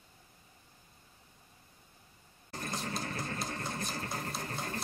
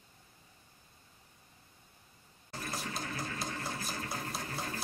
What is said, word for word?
(no speech)